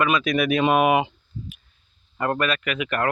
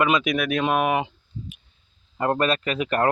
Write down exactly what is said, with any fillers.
સાબરમતી નદીમાં આપણે બધા કહે છે કાળો